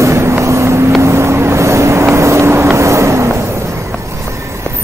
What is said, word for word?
(no speech)